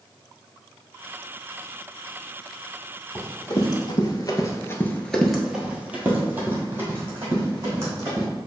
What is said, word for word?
(no speech)